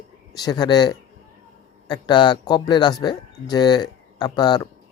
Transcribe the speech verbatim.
সেখানে একটা কমপ্লেন আসবে যে আপনার